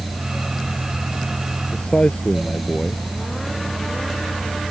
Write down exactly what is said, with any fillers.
Precisely, my boy.